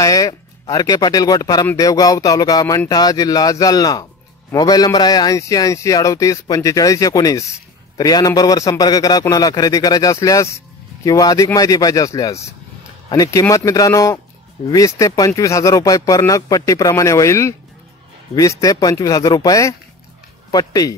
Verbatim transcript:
आहे आर के Patil goat farm Devgaon तालुका मंठा जिल्हा Jalna. Mobile number आहे ऐंशी ऐंशी अडतीस पंचेचाळीस एकोणीस। तर या नंबरवर संपर्क करा कुणाला खरेदी करायची असल्यास किंवा अधिक माहिती पाहिजे असल्यास। आणि किंमत मित्रांनो वीस ते पंचवीस हजार रुपये पर नग पट्टी प्रमाणे होईल। वीस ते पंचवीस हजार रुपये पट्टी।